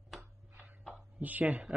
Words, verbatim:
一线